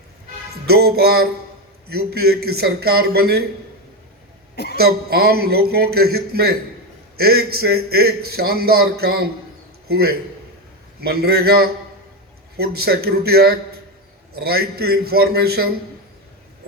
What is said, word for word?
दो बार यूपीए की सरकार बनी, तब आम लोगों के हित में एक से एक शानदार काम हुए। MNREGA, food security act, right to information,